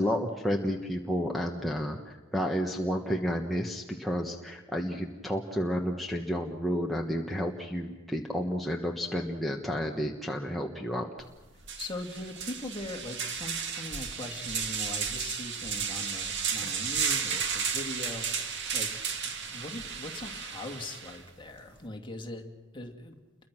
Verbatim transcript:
a lot of friendly people, and uh, that is one thing I miss because uh, you could talk to a random stranger on the road and they would help you. They'd almost end up spending the entire day trying to help you out. So do the people there, like, some, something I question is, you know, I just see things on the, on the news or the video, like, what is, what's a house like there? Like, is it, is,